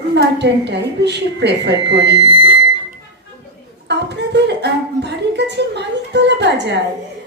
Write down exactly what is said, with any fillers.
মাটনটাই বেশি প্রেফার করি। আপনাদের বাড়ির কাছে মানিকতলা বাজার।